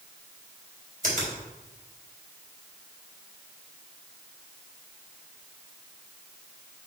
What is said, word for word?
(no speech)